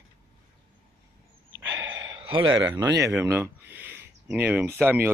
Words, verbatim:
Cholera, no nie wiem, no. Nie wiem, sami